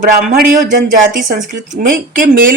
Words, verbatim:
ब्राह्मणी और जनजाति संस्कृति में के मेल